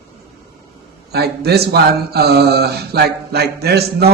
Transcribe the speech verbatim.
Like this one, uh, like like there's no